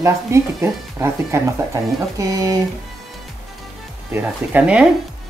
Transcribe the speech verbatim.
Last ni kita rasakan masakan ni. Okey. Kita rasakan ya.